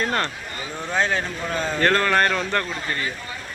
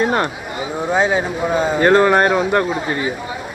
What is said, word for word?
என்ன எழுபது ரூபாயில எழுபதாயிரம் வந்தா கொடுத்துருவீங்க.